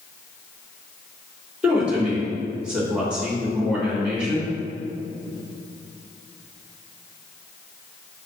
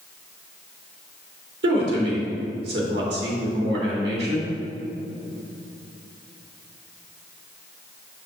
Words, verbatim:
"Show it to me," said Blasi with more animation.